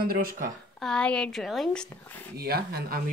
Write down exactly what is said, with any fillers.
Andrushka. Uh, you're drilling stuff? Yeah, and I'm